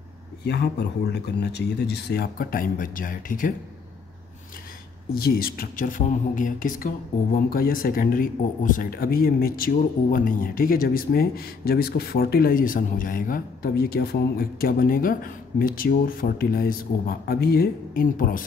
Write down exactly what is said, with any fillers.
यहाँ पर होल्ड करना चाहिए था, जिससे आपका टाइम बच जाए। ठीक है, ये स्ट्रक्चर फॉर्म हो गया किसका, ओवम का या सेकेंडरी oocyte। अभी ये मेच्योर ओवा नहीं है। ठीक है, जब इसमें जब इसका फर्टिलाइजेशन हो जाएगा तब ये क्या फॉर्म क्या बनेगा, मेच्योर फर्टिलाइज ओवा। अभी ये इन प्रोसेस